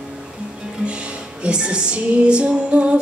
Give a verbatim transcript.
It's the season of